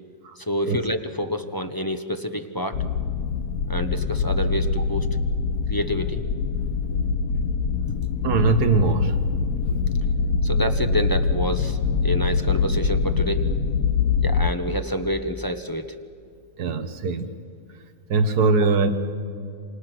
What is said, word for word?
So, if you'd like to focus on any specific part and discuss other ways to boost creativity, No, nothing more. so that's it. Then that was a nice conversation for today. Yeah, and we had some great insights to it. Yeah, same. Thanks for your